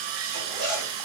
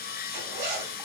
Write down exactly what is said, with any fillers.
(no speech)